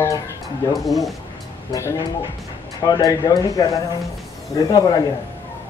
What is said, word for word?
Jauh ungu, kelihatannya ungu. Kalau dari jauh ini kelihatannya ungu. Udah itu apa lagi, Ran?